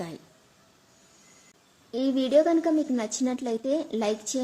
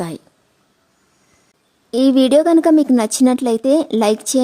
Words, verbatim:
వస్తాయి. ఈ వీడియో కనుక మీకు నచ్చినట్లయితే లైక్ చేయండి.